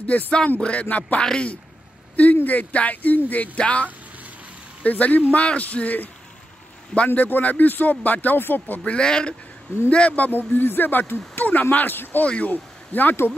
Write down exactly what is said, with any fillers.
décembre na Paris ingeta ingeta ezali marche bandeko na biso bataofo populaire nde ba mobiliser batu tout na marche oyo yanto